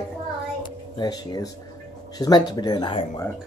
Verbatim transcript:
There she is. She's meant to be doing her homework.